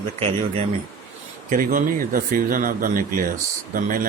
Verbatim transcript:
The karyogamy. Karyogamy is the fusion of the nucleus. The male